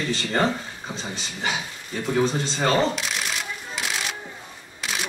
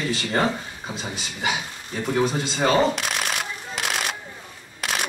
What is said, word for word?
해주시면 감사하겠습니다. 예쁘게 웃어주세요.